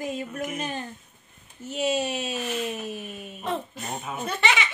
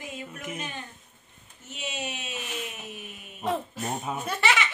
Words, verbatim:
Belum okay. na. Yay! Oh, mau